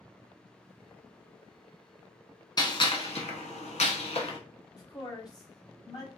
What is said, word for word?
Of course,